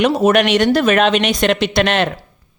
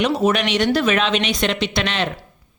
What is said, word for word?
உடனிருந்து விழாவினை சிறப்பித்தனர்.